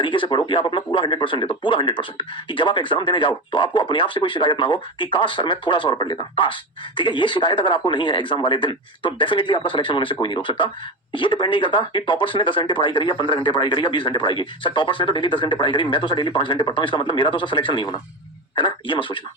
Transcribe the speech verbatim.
तरीके से पढ़ो कि आप अपना पूरा हंड्रेड परसेंट दे दो, पूरा हंड्रेड परसेंट, कि जब आप एग्जाम देने जाओ तो आपको अपने आप से कोई शिकायत ना हो कि काश सर मैं थोड़ा सा और पढ़ लेता, काश। ठीक है, ये शिकायत अगर आपको नहीं है एग्जाम वाले दिन तो डेफिनेटली आपका सिलेक्शन होने से कोई नहीं रोक सकता। ये डिपेंड नहीं करता कि टॉपर्स ने दस घंटे पढ़ाई करी या पंद्रह घंटे पढ़ाई करी या बीस घंटे पढ़ाई की। सर टॉपर्स ने तो डेली दस घंटे पढ़ाई करी, मैं तो सर डेली पांच घंटे पढ़ता हूँ, इसका मतलब मेरा तो सर सिलेक्शन नहीं होना है ना, ये मत सोचना।